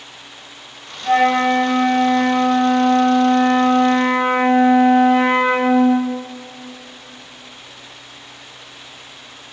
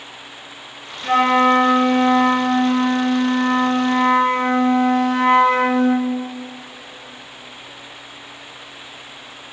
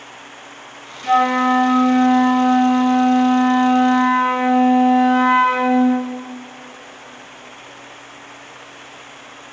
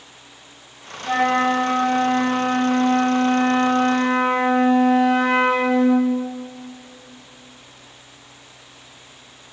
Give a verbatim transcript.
(no speech)